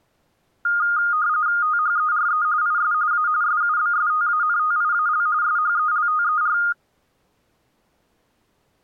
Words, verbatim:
(no speech)